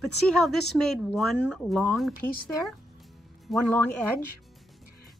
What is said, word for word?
But see how this made one long piece there? One long edge?